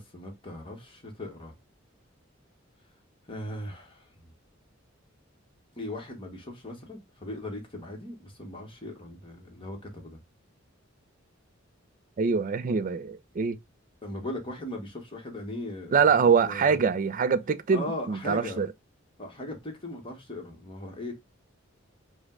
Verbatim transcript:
بس ما بتعرفش تقرا. آه. ايه واحد ما بيشوفش مثلا فبيقدر يكتب عادي بس ما بيعرفش يقرا اللي هو كتبه ده. ايوه ايوه ايه. لما بقول لك واحد ما بيشوفش، واحد عينيه لا لا، هو حاجه، اه هي حاجه بتكتب اه ما بتعرفش حاجه، تقرا. اه حاجه بتكتب وما بتعرفش تقرا، ما هو ايه؟